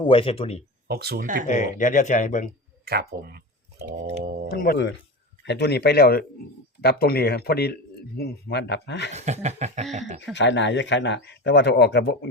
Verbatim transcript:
อวยใส่ตัวนี้หกศูนย์พี่โป้เดี๋ยวเดี๋ยวจะให้เบิ่งครับผมโอ้มันบ่เออให้ตัวนี้ไปแล้วดับตรงนี้พอดีมาดับฮะขายหนาจะขายหนาแต่ว่าถ้าออกกับ